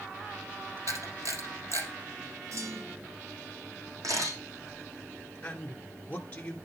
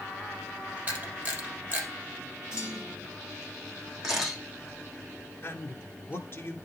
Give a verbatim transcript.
And what do you